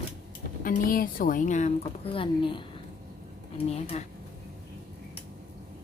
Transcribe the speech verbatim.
อันนี้สวยงามกว่าเพื่อนเนี่ยอันนี้ค่ะ